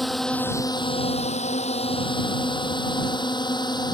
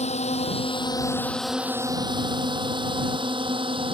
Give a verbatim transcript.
(no speech)